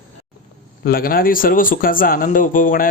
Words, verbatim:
लग्नादी सर्व सुखाचा आनंद उपभोगण्यासाठी